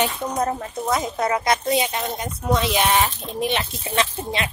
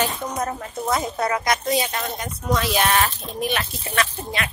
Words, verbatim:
Assalamualaikum warahmatullahi wabarakatuh ya kawan-kawan semua ya. Ini lagi kena penyakit